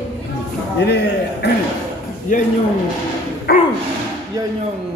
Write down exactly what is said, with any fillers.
Ini, yan yung, yan yung